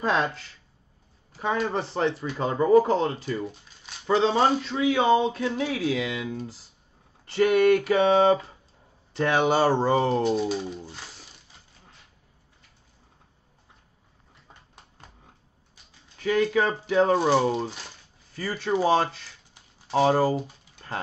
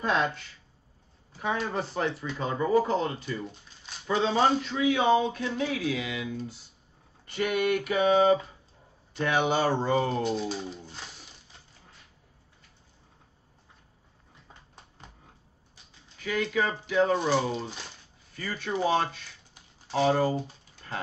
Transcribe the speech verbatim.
patch. Kind of a slight three-color, but we'll call it a two. For the Montreal Canadiens, Jacob de la Rose. Jacob de la Rose, Future Watch, Auto